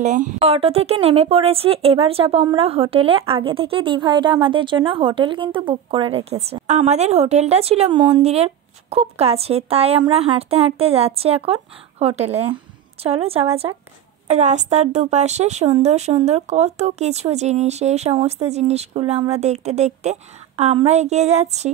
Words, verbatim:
Auto থেকে নেমে পড়েছি, এবার যাব আমরা হোটেলে। আগে থেকে দিভাইরা আমাদের জন্য হোটেল কিন্তু বুক করে রেখেছে। আমাদের হোটেলটা ছিল মন্দিরের খুব কাছে, তাই আমরা হাঁটতে হাঁটতে যাচ্ছি এখন হোটেলে। চলো যাওয়া যাক। রাস্তার দুপাশে সুন্দর সুন্দর কত কিছু জিনিস, এই সমস্ত জিনিসগুলো আমরা দেখতে দেখতে আমরা এগিয়ে যাচ্ছি